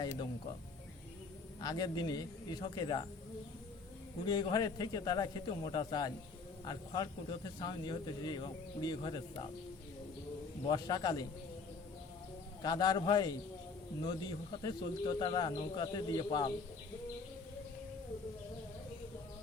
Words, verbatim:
এই দমকল। আগের দিনে কৃষকেরা কুড়িয়ে ঘরে থেকে তারা খেত মোটা চাল, আর খড় কুটোতে ছাউনি হতে এবং কুড়িয়ে ঘরের চাল। বর্ষাকালে কাদার ভয়ে নদী হতে চলত তারা নৌকাতে দিয়ে পাল।